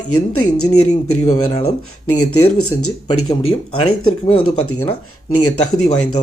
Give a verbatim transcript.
எந்த இன்ஜினியரிங் பிரிவை வேணாலும் நீங்கள் தேர்வு செஞ்சு படிக்க முடியும். அனைத்திற்குமே வந்து பார்த்திங்கன்னா நீங்கள் தகுதி வாய்ந்தவர்.